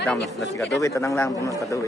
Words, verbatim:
Dam, nasi katuwi, tanang lang, tanong katuwi.